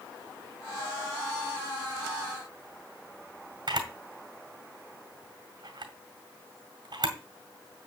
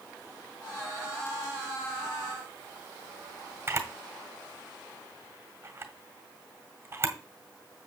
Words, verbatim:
(no speech)